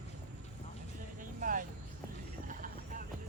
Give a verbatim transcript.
Cái máy